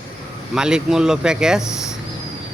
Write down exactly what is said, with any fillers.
মালিক মূল্য প্যাকেজ